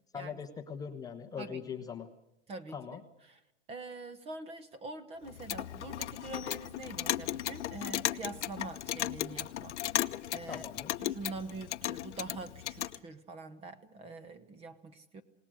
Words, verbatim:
Senden Yani destek alıyorum yani tabii öğreneceğim ki. zaman. Tabii ki de. Tamam. Eee, sonra, işte, orada mesela buradaki gramerimiz neydi mesela bugün? Eee, kıyaslama şeylerini yapmak. Eee, Tamamdır. şundan büyüktür, bu daha küçüktür falan der eee, yapmak istiyoruz.